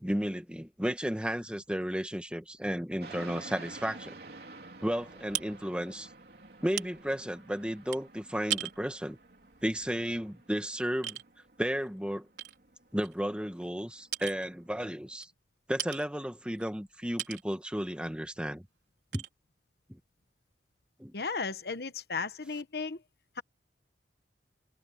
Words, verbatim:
humility, which enhances their relationships and internal satisfaction. Wealth and influence may be present, but they don't define the person. They say they serve their bo- their broader goals and values. That's a level of freedom few people truly understand. Yes, and it's fascinating